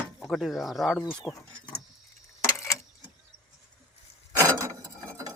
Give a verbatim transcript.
ఒకటి రాడు చూసుకో.